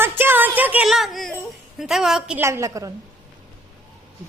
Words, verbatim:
केलं तर किल्ला बिल्ला करून